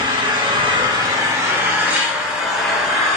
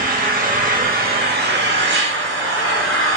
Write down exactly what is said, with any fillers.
(no speech)